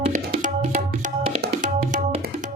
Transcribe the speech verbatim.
(no speech)